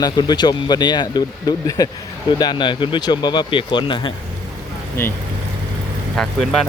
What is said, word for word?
นะคุณผู้ชมวันนี้ดูดูดูด้านหน่อยคุณผู้ชมเพราะว่าเปียกฝนนะฮะนี่ผักพื้นบ้าน